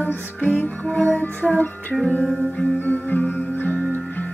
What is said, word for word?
Speak words of truth.